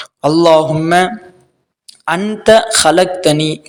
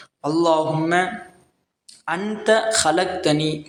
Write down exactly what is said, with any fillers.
அல்லாஹும்ம அன்த ஹலக்தனி